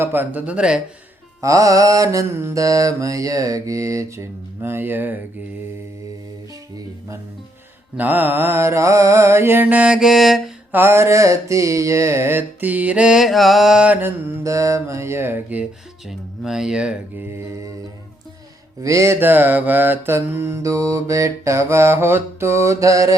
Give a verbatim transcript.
ಅಂತಂತಂದರೆ ಆನಂದಮಯಗೆ ಚಿನ್ಮಯಗೆ ಶ್ರೀಮನ್ ನಾರಾಯಣಗೆ ಆರತಿಯೆತ್ತಿರೆ ಆನಂದಮಯಗೆ ಚಿನ್ಮಯಗೆ ವೇದವ ತಂದು ಬೆಟ್ಟವ ಹೊತ್ತು ಧರ